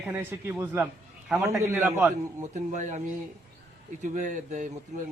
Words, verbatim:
এখানে এসে কি বুঝলাম খামারটা কি নিরাপদ? মতিন ভাই আমি ইউটিউবে মতিন ভাই